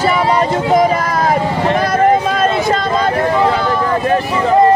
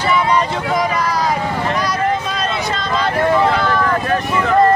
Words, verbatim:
Chama de coragem,